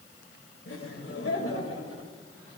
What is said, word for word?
(no speech)